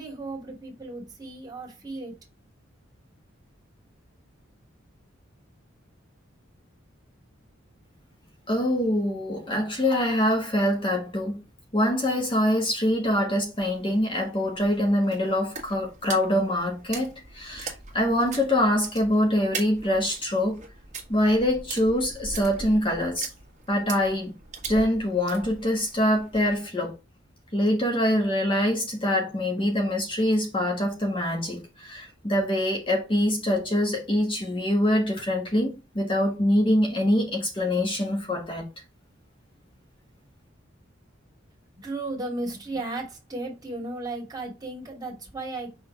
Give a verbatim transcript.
They hoped people would see or feel it. Oh, actually, I have felt that too. Once I saw a street artist painting a portrait in the middle of Cro- Crowder Market. I wanted to ask about every brush stroke, why they choose certain colors, but I didn't want to disturb their flow. Later, I realized that maybe the mystery is part of the magic, the way a piece touches each viewer differently without needing any explanation for that. True, the mystery adds depth, you know, like I think that's why I